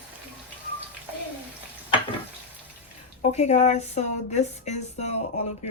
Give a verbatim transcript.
Okay guys, so this is the olive oil